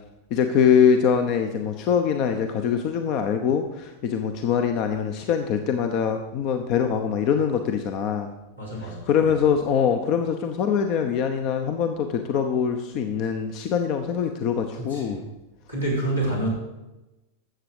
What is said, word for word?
이제 그 전에 이제 뭐 추억이나 이제 가족의 소중함을 알고 이제 뭐 주말이나 아니면 시간이 될 때마다 한번 뵈러 가고 막 이러는 것들이잖아. 맞아, 맞아. 그러면서 어 그러면서 좀 서로에 대한 위안이나 한 번 더 되돌아볼 수 있는 시간이라고 생각이 그렇지. 들어가지고 근데 그런데 가면